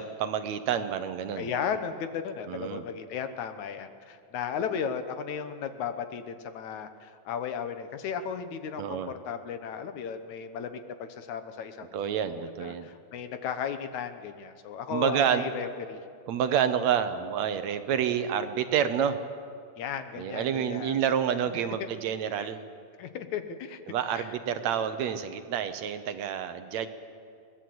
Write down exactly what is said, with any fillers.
pamagitan parang gano'n. Ayan, ang ganda nun, ah, Mm. tagapamagitan. Ayan, tama yan. Na alam mo yun, ako na yung nagbabati din sa mga away-away na yun. Kasi ako hindi din ako Oo. komportable na alam mo yun, may malamig na pagsasama sa isang Totoo yan, grupo totoo na yan. may nagkakainitan, ganyan. So, ako Kumbaga ako na an yung referee. kumbaga ano ka, ay referee, arbiter 'no? Yan, Eh, ganyan, alam mo yun ganyan. yung larong ano, Game of the General? 'Di ba arbiter tawag dun, yung sa gitna, eh, siya yung taga-judge.